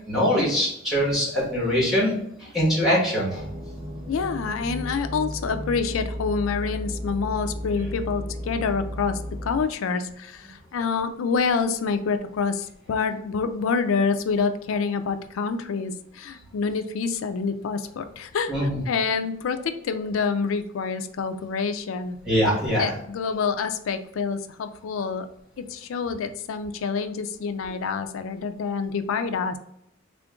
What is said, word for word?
Knowledge turns admiration into action. Yeah, and I also appreciate how marine mammals bring people together across the cultures. Uh, whales migrate across bor- bor- borders without caring about countries. No need visa, no need passport. Mhm. And protecting them requires cooperation. Yeah, yeah. That global aspect feels hopeful. It shows that some challenges unite us rather than divide us.